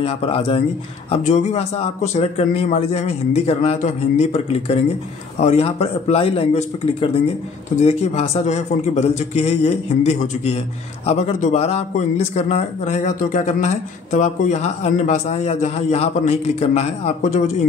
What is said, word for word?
यहाँ पर आ जाएंगी। अब जो भी भाषा आपको सेलेक्ट करनी है, मान लीजिए हमें हिंदी करना है तो हम हिंदी पर क्लिक करेंगे और यहाँ पर अप्लाई लैंग्वेज पर क्लिक कर देंगे। तो देखिए भाषा जो है फ़ोन की बदल चुकी है, ये हिंदी हो चुकी है। अब अगर दोबारा आपको इंग्लिश करना रहेगा तो क्या करना है, तब आपको यहाँ अन्य भाषाएँ या जहाँ यहाँ पर नहीं क्लिक करना है, आपको जो